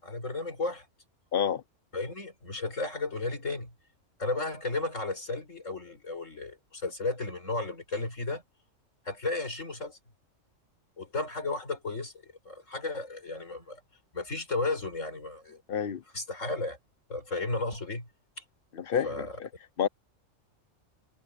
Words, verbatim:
على برنامج واحد. اه. فاهمني؟ مش هتلاقي حاجه تقولها لي تاني. انا بقى هكلمك على السلبي او ال- او المسلسلات اللي من النوع اللي بنتكلم فيه ده، هتلاقي عشرين مسلسل قدام حاجه واحده كويسه. حاجه يعني ما ما- ما فيش توازن يعني، ما ايوه استحاله يعني. فاهمني انا اقصد ايه؟ انا ف فاهم، أنا فاهم. ما